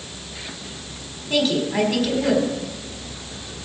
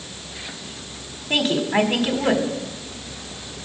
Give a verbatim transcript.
Thank you. I think it would.